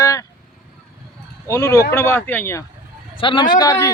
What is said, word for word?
ਉਹਨੂੰ ਰੋਕਣ ਵਾਸਤੇ ਆਈਆਂ। ਸਰ ਨਮਸਕਾਰ ਜੀ।